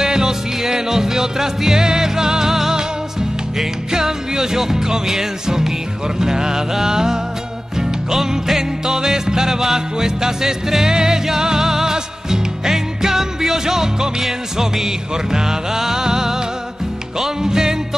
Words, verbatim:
de los cielos de otras tierras. En cambio yo comienzo mi jornada contento de estar bajo estas estrellas. En cambio yo comienzo mi jornada contento